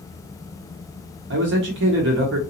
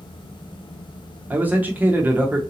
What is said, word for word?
I was educated at Upper